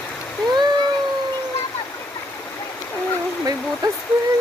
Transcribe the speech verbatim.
Ah, may butas pa.